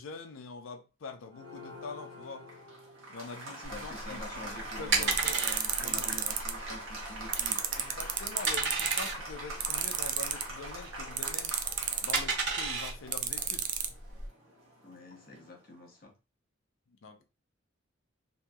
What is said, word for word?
jeune et on va perdre beaucoup de talent, tu vois. Et on a beaucoup de gens qui peuvent être... Exactement, il y a beaucoup de gens qui peuvent être mieux dans un autre domaine que le domaine dans lequel ils ont fait leurs études. Oui, c'est exactement ça. Donc,